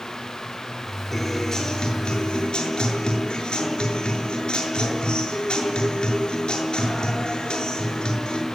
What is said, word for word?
(no speech)